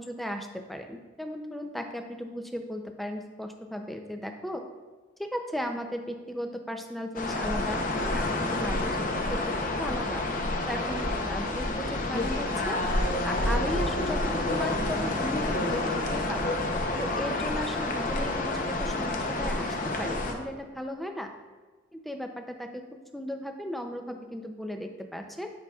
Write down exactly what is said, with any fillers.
সমঝোতায় আসতে পারেন। যেমন ধরুন তাকে আপনি একটু বুঝিয়ে বলতে পারেন স্পষ্টভাবে যে, "দেখো, ঠিক আছে আমাদের ব্যক্তিগত পার্সোনাল জিনিস আলাদা, সবকিছু আলাদা, সবকিছু আলাদা। তো এখন আ যেহেতু প্রজেক্ট বানানো হচ্ছে, আ আমি আসলে যতটুকু পারি ততটুকু বুঝিয়ে পাবো। তো এর জন্য আসলে দুজনেই যদি একটা সমঝোতায় আসতে পারি, তাহলে এটা ভালো হয় না?" কিন্তু এই ব্যাপারটা তাকে খুব সুন্দরভাবে নম্রভাবে কিন্তু বলে দেখতে পারছে।